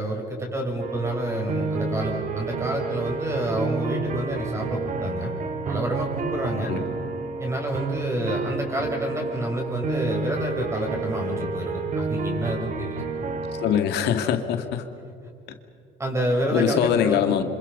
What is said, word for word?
ஒரு கிட்டத்தட்ட ஒரு முப்பது நாளோ என்னமோ அந்த காலம். அந்த காலத்தில வந்து அவங்க வீட்டுக்கு வந்து என்னை சாப்பிட கூப்பிட்டாங்க. பல வருடமா கூப்பிடுறாங்க. கண்டிப்பா. என்னால வந்து அந்த காலகட்டம் தான் நம்மளுக்கு வந்து விரதம் இருக்கிற காலகட்டமா அமைஞ்சு போயிருக்கு. அது என்ன ஏதுன்னு தெரியல. சொல்லுங்க. அந்த விரத ஒரு காலகட்டத்தில சோதனை வந்து காலமாம்.